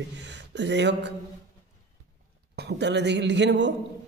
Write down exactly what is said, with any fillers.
তো যাই হোক তাহলে দেখি লিখে নেব